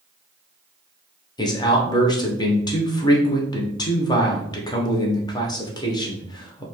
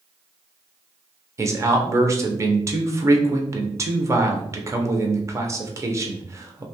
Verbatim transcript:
His outbursts have been too frequent and too violent to come within the classification of